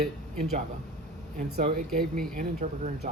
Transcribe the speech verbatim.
in Java. And so it gave me an interpreter in Java.